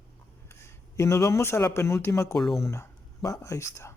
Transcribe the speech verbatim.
Y nos vamos a la penúltima columna. Va, ahí está.